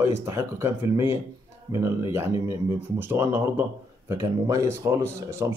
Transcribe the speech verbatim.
يستحق كام في المية من يعني في مستوى النهارده، فكان مميز خالص عصام